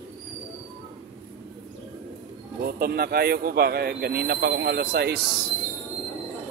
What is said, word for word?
Gutom na kayo ko ba? Kaya ganina pa kong alas sais.